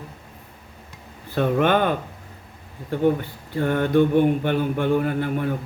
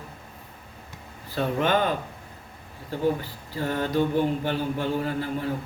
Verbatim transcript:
Sarap. Ito po, uh, adobong balon-balunan ng manok.